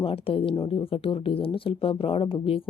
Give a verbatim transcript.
ಮಾಡ್ತಾಯಿದ್ದೀನಿ ನೋಡಿ. ಕಟೋರಿ ಡಿಸೈನು ಸ್ವಲ್ಪ ಬ್ರಾಡ್ ಬೇಕು